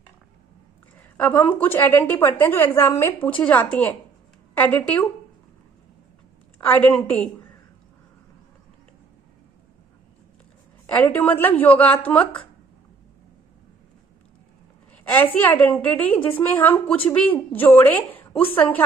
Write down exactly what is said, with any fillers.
अब हम कुछ आइडेंटिटी पढ़ते हैं जो एग्जाम में पूछी जाती हैं। एडिटिव आइडेंटिटी, एडिटिव मतलब योगात्मक, ऐसी आइडेंटिटी जिसमें हम कुछ भी जोड़े उस संख्या